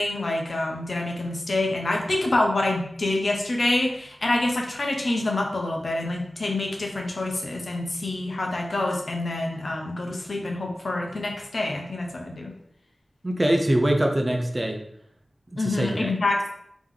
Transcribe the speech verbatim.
like, um, did I make a mistake? And I think about what I did yesterday, and I guess like trying to change them up a little bit and like to make different choices and see how that goes, and then um, go to sleep and hope for the next day. I think that's what I do. Okay, so you wake up the next day. It's the same Mm-hmm, day. exactly.